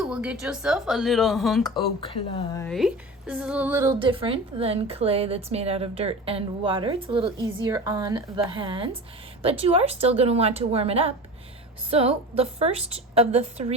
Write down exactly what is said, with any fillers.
We'll get yourself a little hunk of clay. This is a little different than clay that's made out of dirt and water. It's a little easier on the hands, but you are still going to want to warm it up. So the first of the three